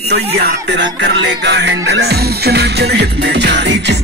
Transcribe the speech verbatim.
तो यार तेरा कर लेगा हैंडल। चना चना हित में जारी जिस